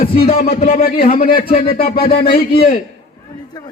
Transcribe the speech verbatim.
सीधा मतलब है कि हमने अच्छे नेता पैदा नहीं किए।